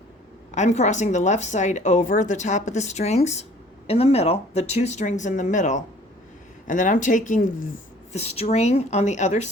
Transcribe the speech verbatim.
I'm crossing the left side over the top of the strings in the middle, the two strings in the middle, and then I'm taking the string on the other